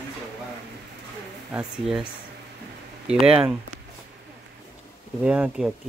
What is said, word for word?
Así es. Y vean, y vean que aquí